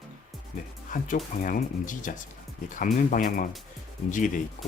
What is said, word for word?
네, 한쪽 방향은 움직이지 않습니다. 감는 방향만 움직이게 되어 있고